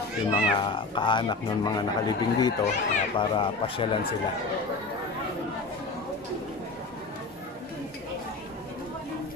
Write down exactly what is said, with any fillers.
yung mga kaanak ng mga nakalibing dito uh, para pasyalan sila.